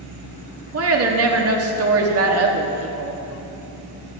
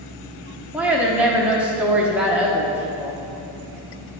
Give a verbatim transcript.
Why are there never no stories about other people?